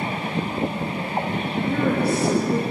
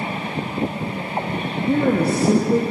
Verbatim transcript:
Here is simply